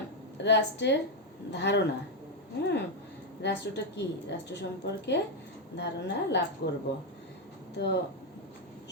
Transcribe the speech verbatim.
রাষ্ট্রের ধারণা হুম রাষ্ট্রটা কি রাষ্ট্র সম্পর্কে ধারণা লাভ করব। তো